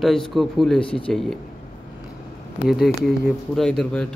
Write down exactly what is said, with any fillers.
इसको full AC चाहिए। ये देखिए ये पूरा इधर बैठ